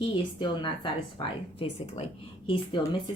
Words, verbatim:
he is still not satisfied physically. He still misses